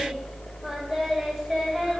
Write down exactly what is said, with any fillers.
(no speech)